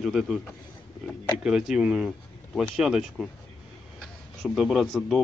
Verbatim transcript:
вот эту декоративную площадочку, чтобы добраться до